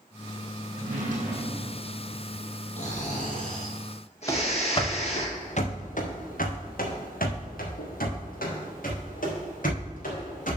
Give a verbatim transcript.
(no speech)